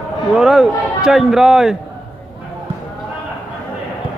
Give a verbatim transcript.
Vô đâu, chênh rồi.